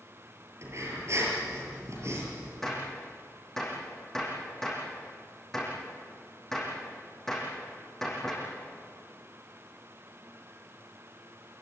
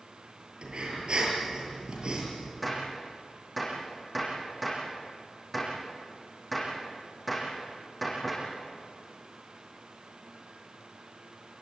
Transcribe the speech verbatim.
(no speech)